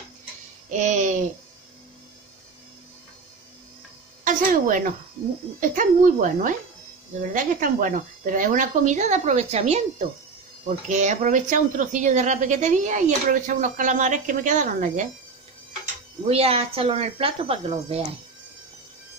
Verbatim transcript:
Eh, han sido buenos, están muy buenos, ¿eh? De verdad que están buenos, pero es una comida de aprovechamiento, porque he aprovechado un trocillo de rape que tenía y he aprovechado unos calamares que me quedaron ayer. Voy a echarlo en el plato para que los veáis.